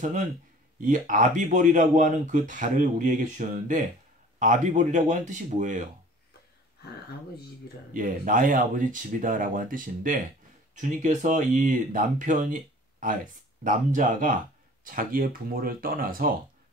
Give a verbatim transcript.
저는 이 아비벌이라고 하는 그 달을 우리에게 주셨는데 아비벌이라고 하는 뜻이 뭐예요? 아, 아버지 집이라는 예, 뜻이. 나의 아버지 집이다라고 하는 뜻인데 주님께서 이 남편이 아 남자가 자기의 부모를 떠나서